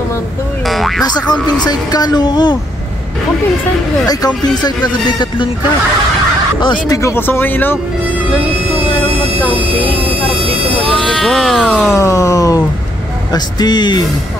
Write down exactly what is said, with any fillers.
naman to eh. Nasa camping site ka, no? Camping site nga. Ay, camping site. Nasa Decathlon ka. Ah, stigo pa sa mga ilaw. Namiss ko nga lang mag-camping. Harap dito malamig. Wow! Astig!